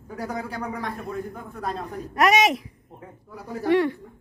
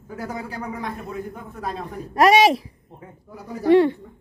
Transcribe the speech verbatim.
त त्यहाँ तपाईको क्यामेराबाट मास्टर बोलेछ त कस्तो दामी आउँछ नि ए ओके तल तल जाऊ